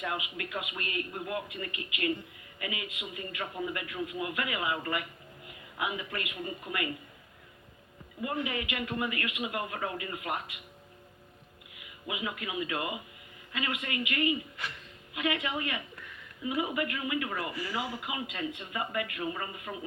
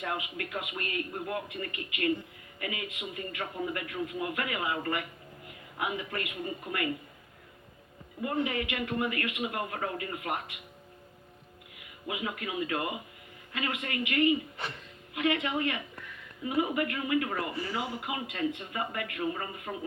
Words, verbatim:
house because we we walked in the kitchen and heard something drop on the bedroom floor very loudly, and the police wouldn't come in. One day, a gentleman that used to live over the road in the flat was knocking on the door, and he was saying, "Jean, I dare tell you," and the little bedroom window were open, and all the contents of that bedroom were on the front